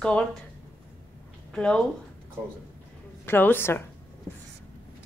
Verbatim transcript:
Got close. Closer. Closer.